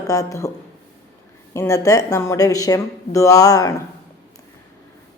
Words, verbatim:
വബറകാതുഹു. ഇന്നത്തെ നമ്മുടെ വിഷയം ദുആ ആണ്.